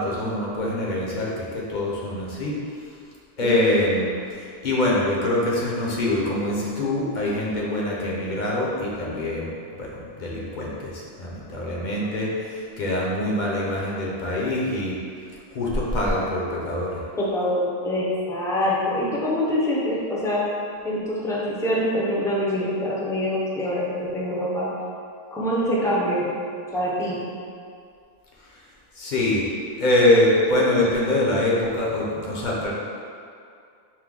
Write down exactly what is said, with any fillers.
razón uno puede generalizar que es que todos son así. Eh, y bueno, yo creo que eso es nocivo. Y como dices tú, hay gente buena que ha emigrado y también, bueno, delincuentes, lamentablemente, que dan muy mala imagen del país y justos pagan por pecadores. Por favor, exacto. ¿Y tú cómo te sientes? O sea, en tus transiciones, por ejemplo, a vivir en Estados Unidos y ahora que estás en Europa, ¿cómo es ese cambio para ti? Sí, eh, bueno, depende de la época, o sea,